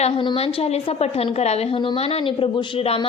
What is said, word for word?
हनुमान चालीसा पठण करावे. हनुमान आणि प्रभू श्रीरामा